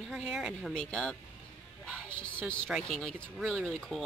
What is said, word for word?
Her hair and her makeup, it's just so striking. Like, it's really, really cool.